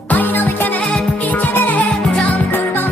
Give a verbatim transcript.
Aynalı kemer, ince bere,